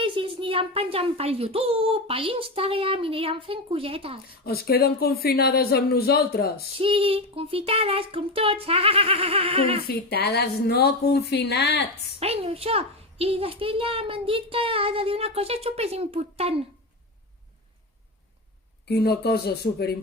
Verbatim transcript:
Si ens aniran penjant pel YouTube, per Instagram i aniran fent cosetes. Es queden confinades amb nosaltres? Sí, confitades, com tots. Confitades, no confinats. Bueno, això. I després ja m'han dit que ha de dir una cosa superimportant. Quina cosa superimportant?